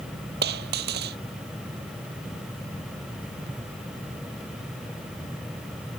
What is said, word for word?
(no speech)